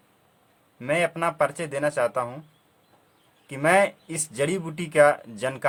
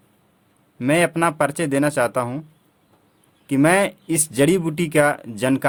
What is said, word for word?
मैं अपना परिचय देना चाहता हूँ कि मैं इस जड़ी बूटी का जानकार